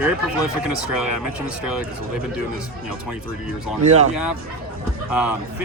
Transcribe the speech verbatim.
Very prolific in Australia. I mentioned Australia because they've been doing this, you know, twenty, thirty years longer yeah. than we have. Um,